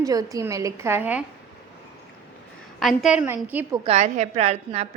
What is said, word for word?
ज्योति में लिखा है, अंतर मन की पुकार है प्रार्थना।